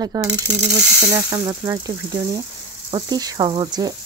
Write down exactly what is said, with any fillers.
আমি সিঁড়ি বলতে চলে আসলাম নতুন একটি ভিডিও নিয়ে। অতি সহজে